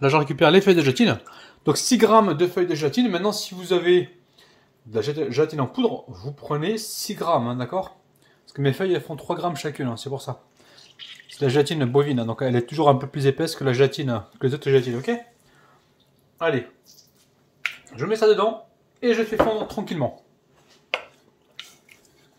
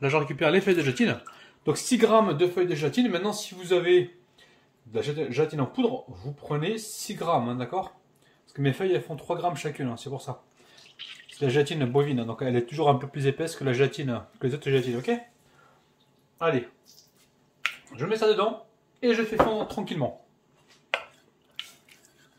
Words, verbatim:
Là, je récupère les feuilles de gélatine. Donc six grammes de feuilles de gélatine. Maintenant, si vous avez de la gélatine en poudre, vous prenez six grammes, hein, d'accord? Parce que mes feuilles, elles font trois grammes chacune, hein, c'est pour ça. C'est la gélatine bovine, hein, donc elle est toujours un peu plus épaisse que la gélatine, que les autres gélatines, ok? Allez, je mets ça dedans et je fais fondre tranquillement.